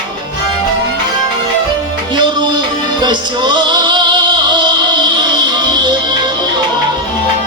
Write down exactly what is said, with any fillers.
Yorulda